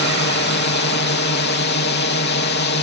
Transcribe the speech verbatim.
(no speech)